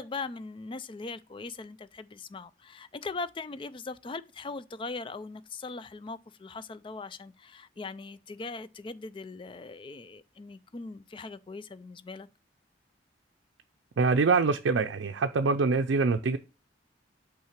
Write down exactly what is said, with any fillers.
بقى من الناس اللي هي الكويسة اللي أنت بتحب تسمعهم، أنت بقى بتعمل إيه بالضبط؟ وهل بتحاول تغيّر أو إنك تصلّح الموقف اللي حصل دوّة عشان يعني تجا تجدد ال آآ إن يكون في حاجة كويسة بالنسبة لك؟ ما دي بقى المشكلة، يعني حتى برضه الناس دي لمّا بتيجي